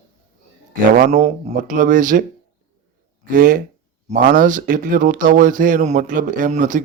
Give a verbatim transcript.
કહેવાનો મતલબ એ છે કે માણસ એટલે રોતા હોય છે એનો મતલબ એમ નથી